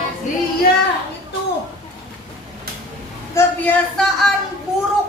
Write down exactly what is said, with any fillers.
Iya, itu kebiasaan buruk